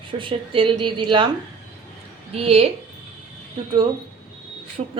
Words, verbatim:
সরষের তেল দিয়ে দিলাম, দিয়ে দুটো শুকনো